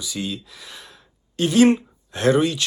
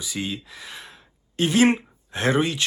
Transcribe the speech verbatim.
Росії. І він героїчно